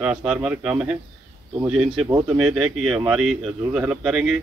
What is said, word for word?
Transformer कम है, तो मुझे इनसे बहुत उम्मीद है कि ये हमारी ज़रूर हेल्प करेंगे।